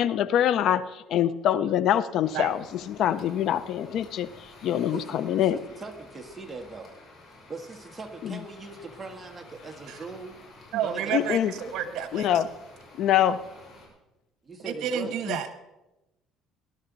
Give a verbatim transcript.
on the prayer line and don't even announce themselves. And sometimes if you're not paying attention, you don't know who's coming in. Sister Tucker can see that though. But Sister Tucker, can we use the prayer line like a, as a Zoom? No, remember it doesn't work that way. No, no. You said it, it didn't do that.